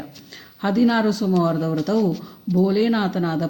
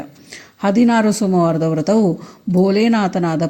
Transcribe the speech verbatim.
ಹದಿನಾರು ಸೋಮವಾರದ ವ್ರತವು ಭೋಲೆನಾಥನಾದ